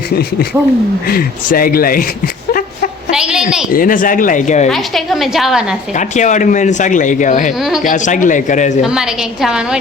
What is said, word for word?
સાગલાઈ સાગલાઈ નહીં, એને સાગલાઈ કહેવાય. હાશટેગ અમે જવાના છે કાઠિયાવાડી માં, એને સાગલાઈ કહેવાય કે આ સાગલાઈ કરે છે. અમારે ક્યાંક જવાનું હોય